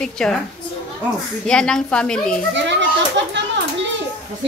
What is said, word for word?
Picture. Oh, yan ang family.